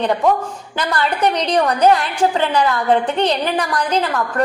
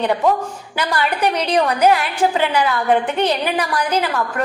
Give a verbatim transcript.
நம்ம அடுத்த வீடியோ வந்து என்டர்பிரனர் ஆகிறதுக்கு என்னென்ன மாதிரி நம்ம அப்ரோச்